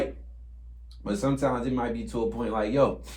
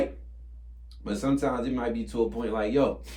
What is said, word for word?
But sometimes it might be to a point like, yo,